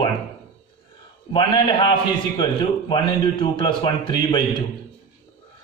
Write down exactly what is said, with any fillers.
one. one and a half is equal to one into two plus one, three by two.